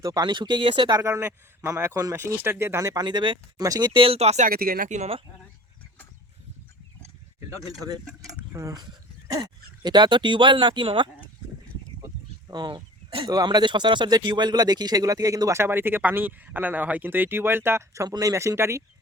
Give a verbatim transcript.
তো পানি শুকিয়ে গিয়েছে, তার কারণে মামা এখন মেশিন স্টার্ট দিয়ে ধানে পানি দেবে। মেশিনে তেল তো আছে আগে থেকে নাকি মামা? তেলটাও ঢেলতে হবে। এটা তো টিউবওয়েল নাকি মামা? ও, তো আমরা যে সচরাচর যে টিউবওয়েলগুলো দেখি সেগুলো থেকে কিন্তু বাসা বাড়ি থেকে পানি আনা নেওয়া হয়, কিন্তু এই টিউবওয়েলটা সম্পূর্ণ এই মেশিনটারই।